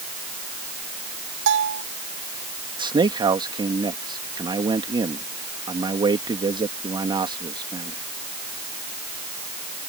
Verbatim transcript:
Snake House came next, and I went in, on my way to visit the rhinoceros family.